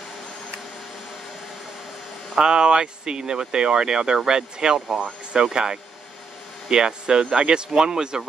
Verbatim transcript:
Oh, I see what they are now. They're red-tailed hawks. Okay. Yeah, so I guess one was a